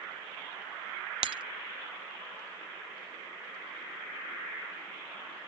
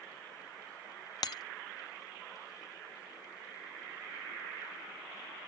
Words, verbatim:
(no speech)